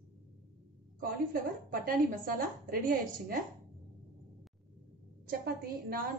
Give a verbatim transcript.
Cauliflower பட்டாணி masala ready ஆயிடுச்சுங்க. சப்பாத்தி, நான்,